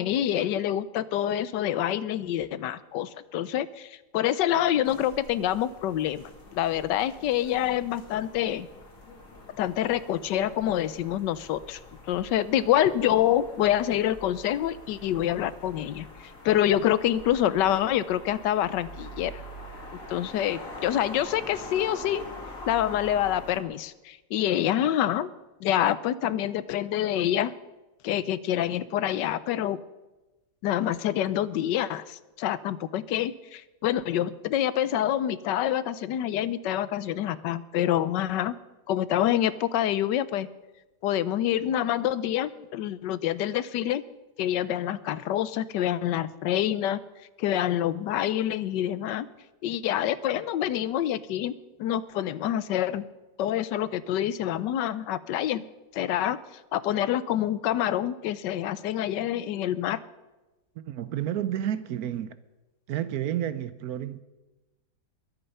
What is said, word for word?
y a ella le gusta todo eso de bailes y de demás cosas. Entonces, por ese lado yo no creo que tengamos problemas. La verdad es que ella es bastante, bastante recochera, como decimos nosotros. Entonces, de igual yo voy a seguir el consejo y, y voy a hablar con ella. Pero yo creo que incluso la mamá, yo creo que hasta barranquillera. Entonces, yo, o sea, yo sé que sí o sí la mamá le va a dar permiso. Y ella, ajá, ya pues también depende de ella que, que quieran ir por allá, pero nada más serían dos días. O sea, tampoco es que, bueno, yo tenía pensado mitad de vacaciones allá y mitad de vacaciones acá, pero ajá, como estamos en época de lluvia, pues podemos ir nada más dos días, los días del desfile, que ellas vean las carrozas, que vean las reinas, que vean los bailes y demás. Y ya después nos venimos y aquí nos ponemos a hacer todo eso, lo que tú dices, vamos a, a playa. Será a ponerlas como un camarón que se hacen allá en el mar. No, primero deja que vengan, deja que vengan y exploren